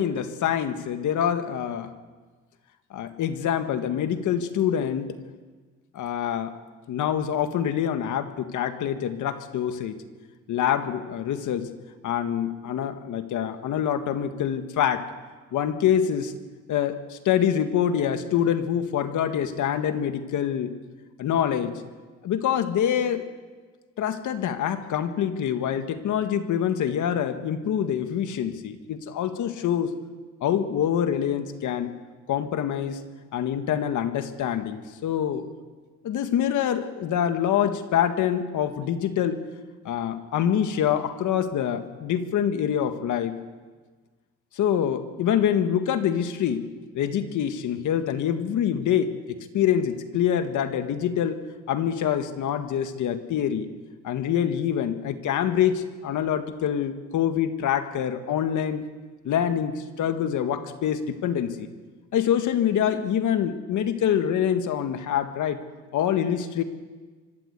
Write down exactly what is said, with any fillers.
In the science, there are uh, uh, example, the medical student uh, now is often rely on app to calculate the drugs dosage, lab uh, results, and ana like uh, anatomical fact. One case is uh, studies report a student who forgot a standard medical knowledge because they trusted the app completely. While technology prevents a error, improve the efficiency, it also shows how over reliance can compromise an internal understanding. So this mirror the large pattern of digital uh, amnesia across the different area of life. So even when you look at the history, the education, health, and everyday experience, it's clear that a digital amnesia is not just a theory and real event. A Cambridge Analytical COVID tracker, online learning struggles, a workspace dependency, a social media, even medical reliance on app, right? All illustrate